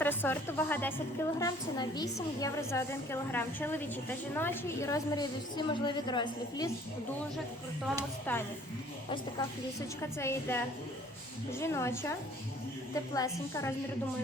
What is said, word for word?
Три сорти, вага десять кілограм, ціна вісім євро за один кілограм. Чоловічі та жіночі і розміри йдуть всі можливі дорослі. Фліс в дуже крутому стані. Ось така флісочка, це йде жіноча, теплесенька, розмір, думаю,